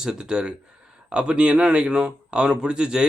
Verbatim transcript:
செத்துட்டாரு. அப்போ நீ என்ன நினைக்கணும்? அவனை பிடிச்சி ஜெயில்